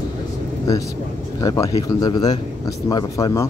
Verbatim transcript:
There's Hobart Heathland over there. That's the mobile phone mast.